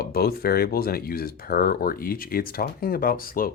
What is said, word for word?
both variables and it uses per or each, it's talking about slope.